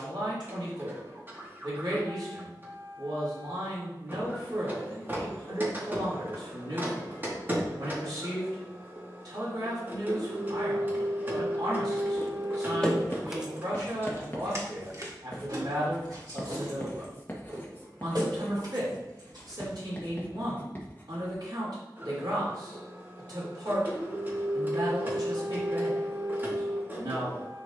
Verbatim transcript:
July twenty-third, the Great Eastern was lying no further than eight hundred kilometers from Newfoundland when it received telegraphed news from Ireland of an armistice signed between Prussia and Austria after the Battle of Seville. On September fifth, seventeen eighty-one, under the Count de Grasse, took part in the Battle of Chesapeake Bay. No,